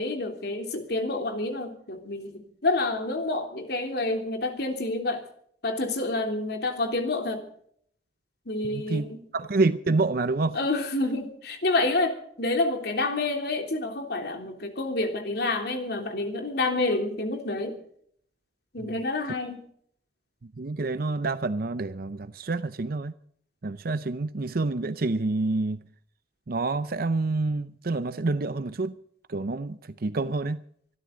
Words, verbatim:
được cái sự tiến bộ quản lý, mà kiểu mình rất là ngưỡng mộ những cái người người ta kiên trì như vậy, và thật sự là người ta có tiến bộ thật. Thì thì cái gì tiến bộ mà, đúng không? Ừ. Nhưng mà ý là đấy là một cái đam mê thôi ấy, chứ nó không phải là một cái công việc bạn ấy làm ấy, nhưng mà bạn ấy vẫn đam mê đến cái mức đấy. Mình thấy rất là hay. Những cái đấy nó đa phần nó để làm giảm stress là chính thôi. Giảm stress là chính. Ngày xưa mình vẽ chì thì nó sẽ tức là nó sẽ đơn điệu hơn một chút, kiểu nó phải kỳ công hơn đấy.